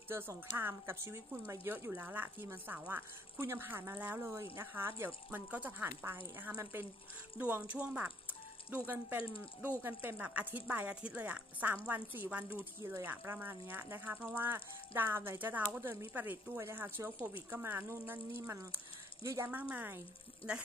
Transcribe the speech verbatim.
เจอสงครามกับชีวิตคุณมาเยอะอยู่แล้วละทีมันเสาร์อ่ะคุณยังผ่านมาแล้วเลยนะคะเดี๋ยวมันก็จะผ่านไปนะคะมันเป็นดวงช่วงแบบดูกันเป็นดูกันเป็นแบบอาทิตย์บ่ายอาทิตย์เลยอะสามวันสี่วันดูทีเลยอะประมาณนี้นะคะเพราะว่าดาวไหนจะดาวก็เดินวิปริตด้วยนะคะเชื้อโควิดก็มานู่นนั่นนี่มันเยอะแยะมากมายนะ